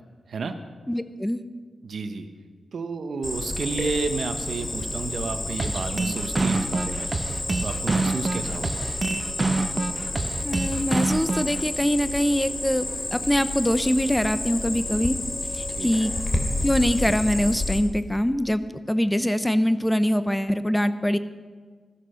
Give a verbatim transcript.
है ना? बिल्कुल। जी, जी। तो उसके लिए मैं आपसे ये पूछता हूँ जब आप ये बाद में सोचती हैं इस बारे में, तो आपको महसूस कैसा होता है? अ, महसूस तो देखिए कहीं न कहीं एक अपने आप को दोषी भी ठहराती हूँ कभी-कभी कि ठीक है। क्यों नहीं करा मैंने उस टाइम पे काम, जब कभी जैसे असाइनमेंट पूरा नहीं हो पाया, मेरे को डाँट पड़ी